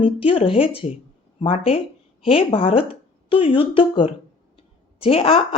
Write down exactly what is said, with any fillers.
નિત્ય રહે છે. માટે હે ભારત, તું યુદ્ધ કર. જે આ